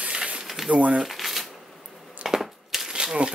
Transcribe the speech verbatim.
I don't want to